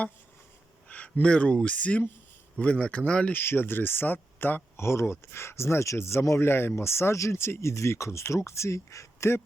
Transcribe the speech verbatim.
Миру усім! Ви на каналі Щедрий сад та город. Значить, замовляємо саджанці і дві конструкції